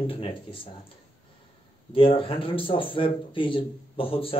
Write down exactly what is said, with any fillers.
Internet के साथ। There are hundreds of web page, बहुत सारे